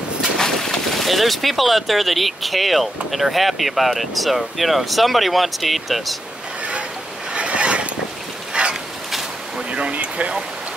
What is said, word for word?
Hey, there's people out there that eat kale and are happy about it, so, you know, somebody wants to eat this. Well, you don't eat kale?